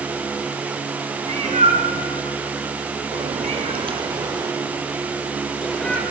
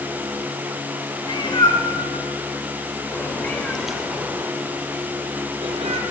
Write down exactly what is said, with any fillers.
(no speech)